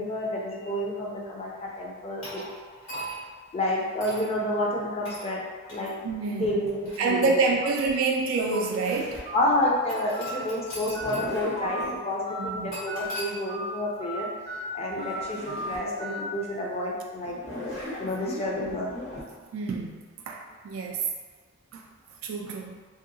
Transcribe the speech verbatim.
river that is flowing from the Kamakya temple. It, like uh, you know, the water becomes red, like Mhm. pale And the green. temple remained closed, right? Ah, it, uh, it remains closed for the whole time because the king did not really going to her prayer, and that she should rest and people should avoid like you know disturbing her. Hmm. Yes. True, true.